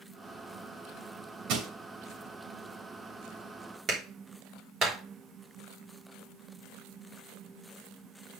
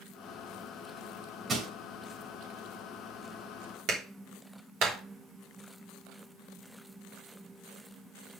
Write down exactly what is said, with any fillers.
(no speech)